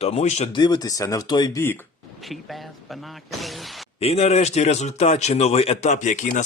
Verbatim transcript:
Тому що дивитеся не в той бік. І нарешті результат чи новий етап, який нас